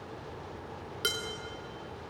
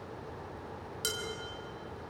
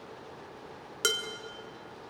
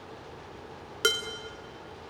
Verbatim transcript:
(no speech)